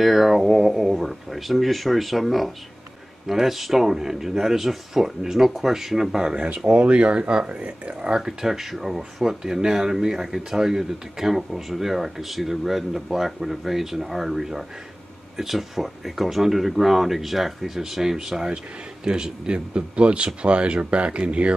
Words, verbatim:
They're all over the place. Let me just show you something else. Now that's Stonehenge, and that is a foot, and there's no question about it. It has all the ar ar architecture of a foot, the anatomy. I can tell you that the chemicals are there. I can see the red and the black where the veins and the arteries are. It's a foot. It goes under the ground exactly the same size. There's the, the blood supplies are back in here.